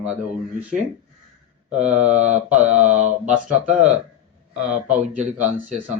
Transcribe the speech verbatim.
වුන් විසින් බස් රථ පෞද්ගලික අංශය